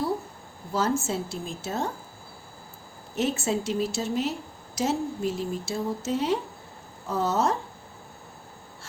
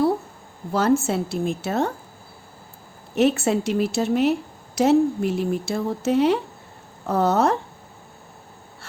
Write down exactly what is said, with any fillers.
one centimetre, एक centimetre में ten millimetre होते हैं और